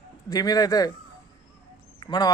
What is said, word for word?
దీని మీద అయితే మనం